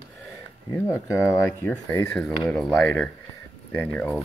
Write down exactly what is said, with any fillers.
You look uh, like your face is a little lighter than your old